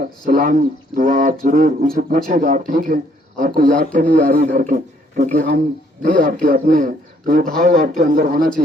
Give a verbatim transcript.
सलाम दुआ आप जरूर उनसे पूछेगा, आप ठीक है, आपको याद तो नहीं आ रही घर की, क्योंकि हम भी आपके अपने हैं, तो ये भाव आपके अंदर होना चाहिए।